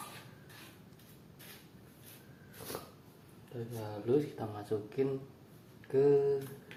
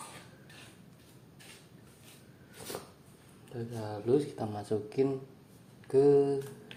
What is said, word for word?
Terus halus kita masukin ke